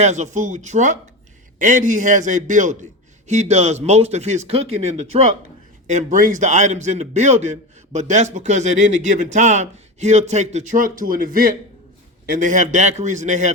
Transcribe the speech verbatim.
has a food truck and he has a building. He does most of his cooking in the truck and brings the items in the building, but that's because at any given time, he'll take the truck to an event and they have daiquiris and they have